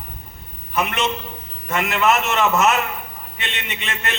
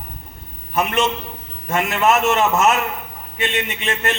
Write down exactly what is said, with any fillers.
हम लोग धन्यवाद और आभार के लिए निकले थे,